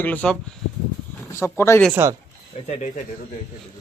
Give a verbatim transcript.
এগুলো সব সব কটাই রেসার।